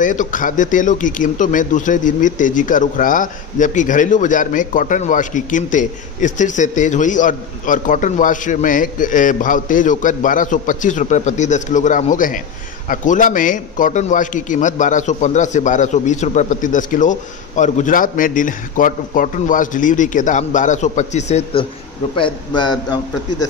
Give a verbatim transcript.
तो खाद्य तेलों की कीमतों में दूसरे दिन भी तेजी का रुख रहा, जबकि घरेलू बाजार में कॉटन वॉश की कीमतें स्थिर से तेज हुई और और कॉटन वॉश में भाव तेज होकर बारह सौ पच्चीस रुपये प्रति दस किलोग्राम हो गए हैं। अकोला में कॉटन वॉश की कीमत बारह सौ पंद्रह से बारह सौ बीस रुपये प्रति दस किलो और गुजरात में कॉटन वॉश डिलीवरी के दाम बारह सौ पच्चीस से रुपये प्रति दस